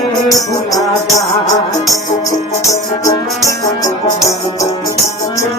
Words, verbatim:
ভোলা যায়।